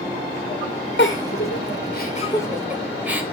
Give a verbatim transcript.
(no speech)